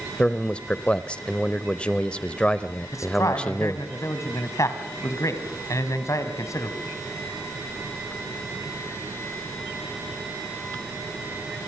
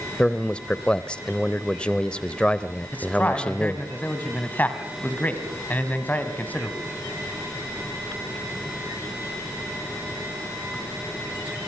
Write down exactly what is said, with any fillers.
Durham was perplexed and wondered what Joyous was driving at His and how much he knew. That the village had been attacked was great, and his anxiety considerable.